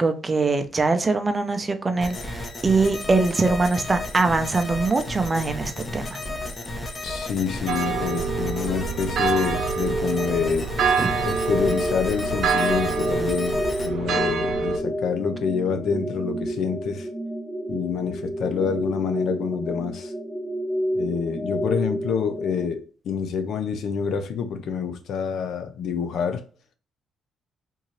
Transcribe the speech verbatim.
que ya el ser humano nació con él y el ser humano está avanzando mucho más en este tema. Sí, sí, es una especie de, de, como de exteriorizar el sentimiento también, de sacar lo que llevas dentro, lo que sientes y manifestarlo de alguna manera con los demás. Eh, yo, por ejemplo, eh, inicié con el diseño gráfico porque me gusta dibujar.